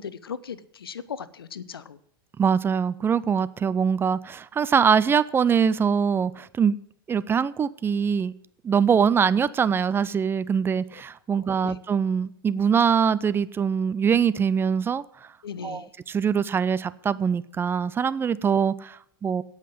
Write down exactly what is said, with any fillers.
들이 그렇게 느끼실 것 같아요 진짜로. 맞아요. 그럴 것 같아요. 뭔가 항상 아시아권에서 좀 이렇게 한국이 넘버 원은 아니었잖아요 사실. 근데 뭔가 네. 좀 이 문화들이 좀 유행이 되면서 어 네네. 이제 주류로 자리를 잡다 보니까 사람들이 더 뭐